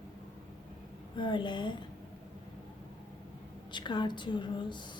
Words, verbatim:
Böyle çıkartıyoruz.